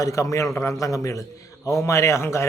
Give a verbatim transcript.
കമ്മികളുണ്ട് അന്തം കമ്മികൾ അവന്മാരെ അഹങ്കാരം